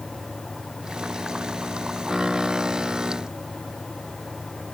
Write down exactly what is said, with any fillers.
(no speech)